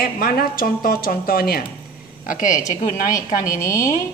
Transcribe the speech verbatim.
Mana contoh-contohnya? Okey, cikgu naikkan ini.